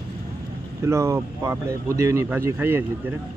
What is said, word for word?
ચલો આપણે ભૂદેવની ભાજી ખાઈએ છીએ અત્યારે.